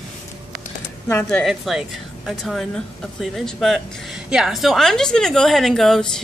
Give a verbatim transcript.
Not that it's like a ton of cleavage, but yeah, so I'm just gonna go ahead and go to